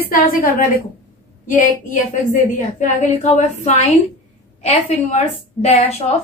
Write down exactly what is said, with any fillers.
इस तरह से करना है। देखो ये ये एफ एक्स दे दिया है, फिर आगे लिखा हुआ है find F inverse dash of